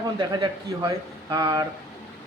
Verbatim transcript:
এখন দেখা যাক কি হয়। আর